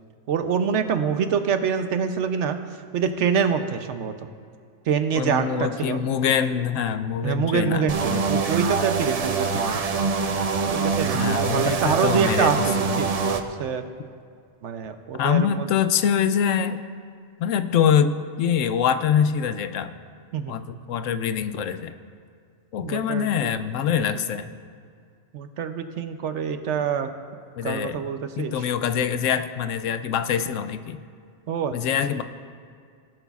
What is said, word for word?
ওর ওর মনে একটা মুভি তো কে অ্যাপিয়ারেন্স দেখাইছিল কিনা, ওই যে ট্রেনের মধ্যে সম্ভবত ট্রেন নিয়ে যে আর্টটা ছিল মুগেন, হ্যাঁ মুগেন মুগেন মুগেন ওইটা তো অ্যাপিয়ারেন্স আরো যে একটা আছে মানে আমার তো হচ্ছে ওই যে মানে কি ওয়াটার হাসিরা যেটা ওয়াটার ব্রিদিং করে যে ওকে মানে ভালোই লাগছে। ওয়াটার ব্রিথিং করে এটা কার কথা বলতেছিস তুমি? ওকে যে যে মানে যে আর কি বাঁচাইছিল নাকি? ও যে আর কি